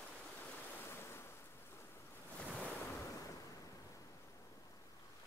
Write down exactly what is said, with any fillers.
(no speech)